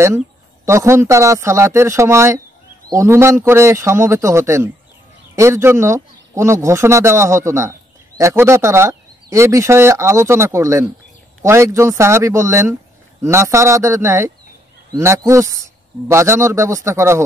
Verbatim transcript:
তখন তারা সালাতের সময় অনুমান করে সমবেত হতেন। এর জন্য কোনো ঘোষণা দেওয়া হতো না। একদা তারা এ বিষয়ে আলোচনা করলেন। কয়েকজন সাহাবী বললেন, নাসারাদের ন্যায় নাকুস বাজানোর ব্যবস্থা করা হোক।